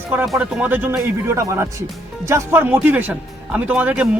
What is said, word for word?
করার পরে তোমাদের জন্য এই ভিডিওটা বানাচ্ছি, জাস্ট ফর মোটিভেশন। আমি তোমাদেরকে